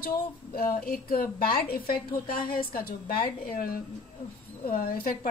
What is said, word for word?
जो एक bad effect होता है, इसका जो बैड इफेक्ट